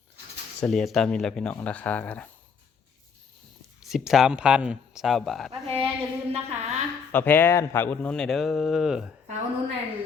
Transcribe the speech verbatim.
เฉลี่ยตามนี้แหละพี่น้องราคากันสิบสามพันเศร้าบาทป้าแพนอย่าลืมนะคะป้าแพนฝากอุดหนุนหน่อยเด้อฝากอุดหนุนหน่อย